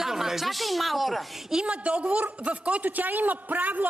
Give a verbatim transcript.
Ама, чакай малко. Има договор, в който тя има право